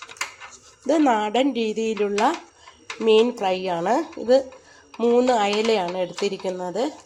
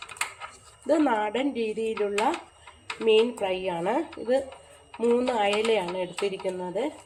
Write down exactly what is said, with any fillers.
ഇത് നാടൻ രീതിയിലുള്ള മീൻ ഫ്രൈ ആണ്. ഇത് മൂന്ന് അയലയാണ് എടുത്തിരിക്കുന്നത്.